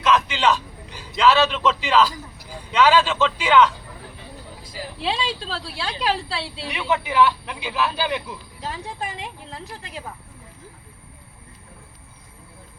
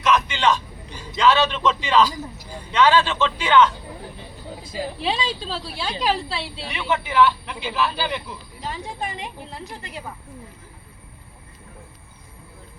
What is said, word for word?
ಆಗ್ತಿಲ್ಲ. ಯಾರಾದ್ರೂ ಕೊಡ್ತೀರಾ? ಯಾರಾದ್ರೂ ಕೊಡ್ತೀರಾ? ಏನಾಯ್ತು ಮಗು, ಯಾಕೆ ಅಳ್ತಾ ಇದ್ದೆ? ನೀವು ಕೊಡ್ತೀರಾ? ನಮ್ಗೆ ಗಾಂಜಾ ಬೇಕು. ಗಾಂಜಾ ತಾನೇ, ನನ್ನ ಜೊತೆಗೆ ಬಾ.